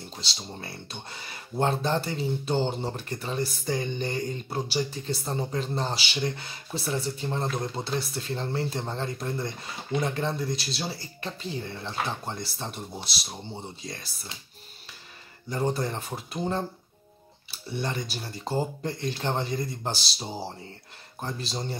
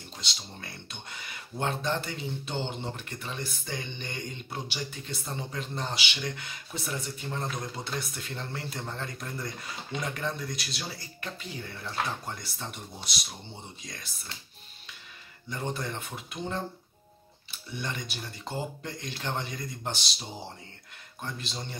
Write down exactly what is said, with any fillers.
in questo momento. Guardatevi intorno, perché tra le stelle, i progetti che stanno per nascere, questa è la settimana dove potreste finalmente magari prendere una grande decisione e capire in realtà qual è stato il vostro modo di essere. La ruota della fortuna, la regina di coppe e il cavaliere di bastoni. Qua bisogna